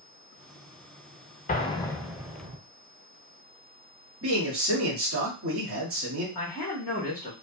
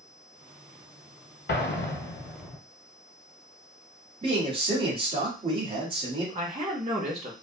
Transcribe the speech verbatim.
Being of simian stock, we had simian. I have noticed a